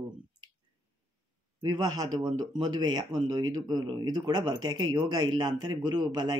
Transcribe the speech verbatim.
ವಿವಾಹದ ಒಂದು ಮದುವೆಯ ಒಂದು ಇದು ಇದು ಕೂಡ ಬರುತ್ತೆ. ಯಾಕೆ ಯೋಗ ಇಲ್ಲ ಅಂತಾರೆ, ಗುರು ಬಲ